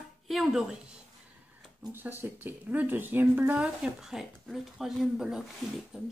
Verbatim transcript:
et en doré. Donc ça c'était le deuxième bloc. Après le troisième bloc il est comme